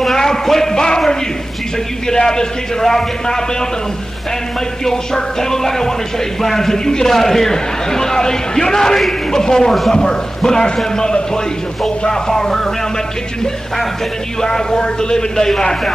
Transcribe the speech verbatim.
I'll quit bothering you. She said, you get out of this kitchen or I'll get my belt and, and make your shirt tail like a wonder shade blind. I said, you get out of here. You're not eating, you're not eating before supper. But I said, Mother, please. And folks, I followed her around that kitchen. I'm telling you, I worried the living daylights out.